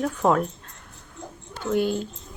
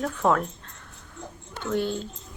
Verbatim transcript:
ফল। তো এই